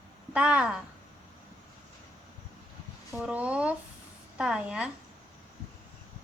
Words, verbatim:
ta. Huruf ta ya.